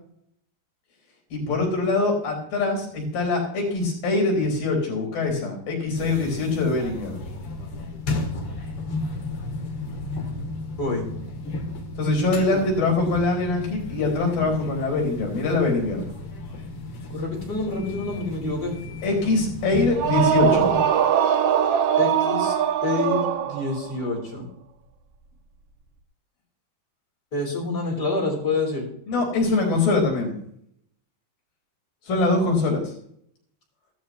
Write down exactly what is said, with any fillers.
Y por otro lado, atrás está la X-Air dieciocho. Busca esa, X-Air dieciocho de Behringer. Uy. Entonces yo adelante trabajo con la Allen and Heath y atrás trabajo con la Behringer. Mirá la Behringer. Repite el nombre, repite el nombre que me equivoqué. X-Air dieciocho. X-Air dieciocho. Eso es una mezcladora, se puede decir. No, es una consola también. Son las dos consolas.